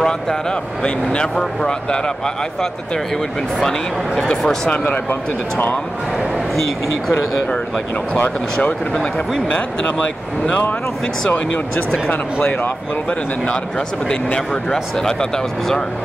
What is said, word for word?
brought that up. They never brought that up. I, I thought that there it would have been funny if the first time that I bumped into Tom, he he could have, or like, you know, Clark on the show, it could have been like, have we met? And I'm like, no, I don't think so. And, you know, just to kind of play it off a little bit and then not address it, but they never addressed it. I thought that was bizarre.